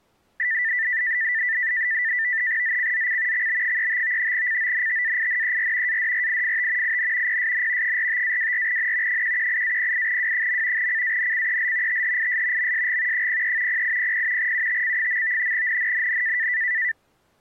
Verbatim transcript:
(no speech)